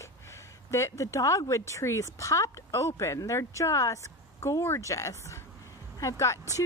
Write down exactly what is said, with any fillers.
The, the dogwood trees popped open. They're just gorgeous. I've got two